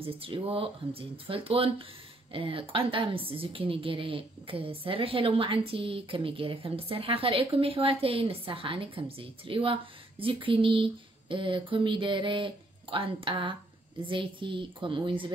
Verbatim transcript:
زتريو همزين تفلطون قانطا مس زوكيني جيري كسرح لو معنتي كمي جيري كم دسرحا خريكم يحواتي نساخاني كم زيتريو زوكيني كوميدري قانطا زيتي كم وين